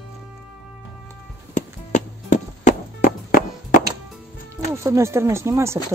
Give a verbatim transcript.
Ну, с одной стороны снимай, со второй